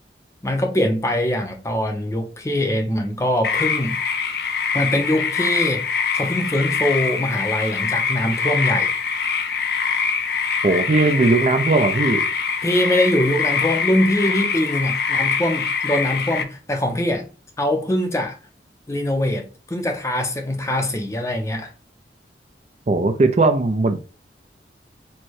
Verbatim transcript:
มันก็เปลี่ยนไปอย่างตอนยุคพี่เองมันก็เพิ่งมันเป็นยุคที่เขาเพิ่งฟื้นฟูมหาลัยหลังจากน้ำท่วมใหญ่โหพี่อยู่ยุคน้ำท่วมเหรอพี่พี่ไม่ได้อยู่ยุคน้ำท่วมรุ่นพี่พี่ปีนึงอ่ะน้ำท่วมโดนน้ำท่วมแต่ของพี่อ่ะเขาเพิ่งจะรีโนเวทเพิ่งจะทาทาสีอะไรเงี้ยโหคือท่วมหมด